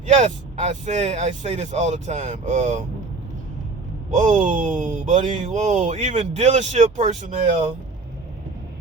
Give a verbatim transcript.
Yes, I say I say this all the time. Uh, whoa, buddy, whoa. Even dealership personnel